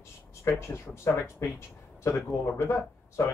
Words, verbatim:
stretches from Sellex Beach to the Gawler River. So